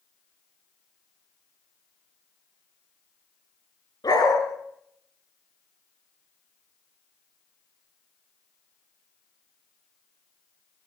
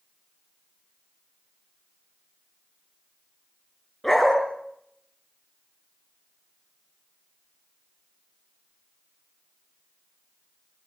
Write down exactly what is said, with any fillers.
(no speech)